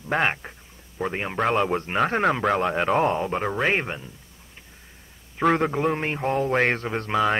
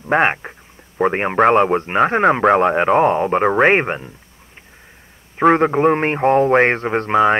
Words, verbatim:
back, for the umbrella was not an umbrella at all, but a raven. Through the gloomy hallways of his mind,